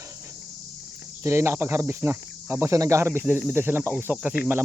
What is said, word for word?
sila ay nakapag-harvest na. Habang sila nag-harvest, dito silang pausok kasi malamang